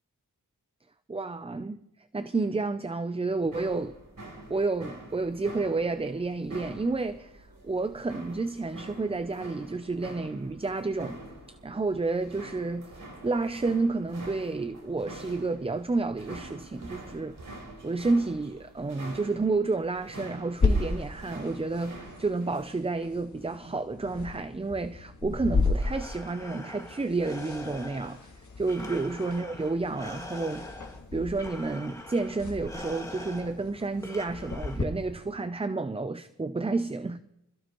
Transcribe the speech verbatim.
哇，那听你这样讲，我觉得我有我有我有机会我也得练一练，因为我可能之前是会在家里就是练练瑜伽这种，然后我觉得就是拉伸可能对我是一个比较重要的一个事情，就是我的身体，嗯，就是通过这种拉伸，然后出一点点汗，我觉得就能保持在一个比较好的状态，因为我可能不太喜欢那种太剧烈的运动那样，就比如说那种有氧，然后比如说你们健身的有时候就是那个登山机啊什么，我觉得那个出汗太猛了，我是我不太行。